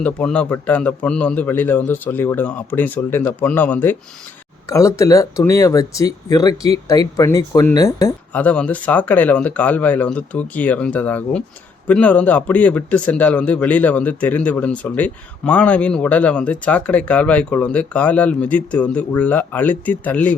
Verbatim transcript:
இந்த பொண்ணை விட்டால் அந்த பொண்ணு வந்து வெளியில் வந்து சொல்லிவிடும் அப்படின்னு சொல்லிட்டு இந்த பொண்ணை வந்து கழுத்தில் துணியை வச்சு இறக்கி டைட் பண்ணி கொன்று அதை வந்து சாக்கடையில் வந்து கால்வாயில் வந்து தூக்கி எறிந்ததாகவும் பின்னர் வந்து அப்படியே விட்டு சென்றால் வந்து வெளியில் வந்து தெரிந்து விடுன்னு சொல்லி மாணவியின் உடலை வந்து சாக்கடை கால்வாய்க்குள் வந்து காலால் மிதித்து வந்து உள்ள அழுத்தி தள்ளி